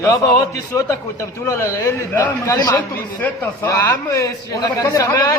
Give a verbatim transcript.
يابا وطي صوتك وانت بتقول ولا ايه اللي انت بتتكلم عن مين؟ يا عم ده كان زمان.